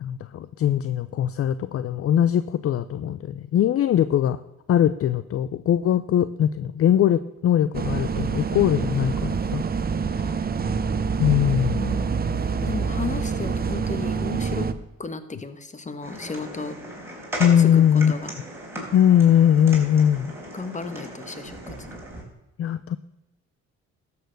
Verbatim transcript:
なんだろう、人事のコンサルとかでも同じことだと思うんだよね。人間力があるっていうのと語学なんていうの言語力能力があるってイコールじゃないからさ。うん。話して本当に面白くなってきました。その仕事を継ぐことが。うんうんうんうん。頑張らないと就職活動。いや、と